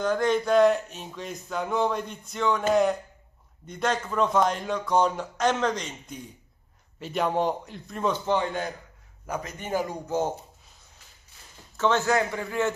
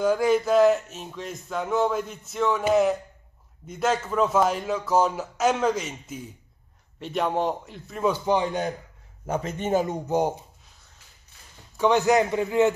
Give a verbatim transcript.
La rete in questa nuova edizione di Deck Profile con M venti. Vediamo il primo spoiler, la pedina lupo. Come sempre, prima di